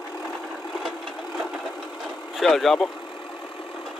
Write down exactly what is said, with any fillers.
Cheers, Jabba.